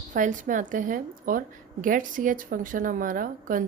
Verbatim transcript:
files में आते हैं और गेट सी एच फंक्शन हमारा